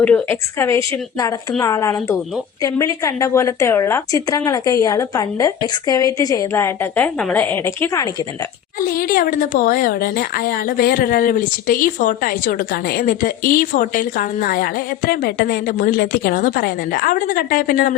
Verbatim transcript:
ഒരു എക്സ്കവേഷൻ നടത്തുന്ന ആളാണെന്ന് തോന്നുന്നു. ടെമ്പിളിൽ കണ്ട പോലത്തെ ഉള്ള ചിത്രങ്ങളൊക്കെ ഇയാൾ പണ്ട് എക്സ്കവേറ്റ് ചെയ്തതായിട്ടൊക്കെ നമ്മളെ ഇടയ്ക്ക് കാണിക്കുന്നുണ്ട്. ആ ലേഡി അവിടുന്ന് പോയ ഉടനെ അയാൾ വേറൊരാളെ വിളിച്ചിട്ട് ഈ ഫോട്ടോ അയച്ചു കൊടുക്കുകയാണ്. എന്നിട്ട് ഈ ഫോട്ടോയിൽ കാണുന്ന അയാളെ എത്രയും പെട്ടെന്ന് എന്റെ മുന്നിൽ എത്തിക്കണമെന്ന് പറയുന്നുണ്ട്. അവിടുന്ന് കട്ടായ പിന്നെ നമ്മൾ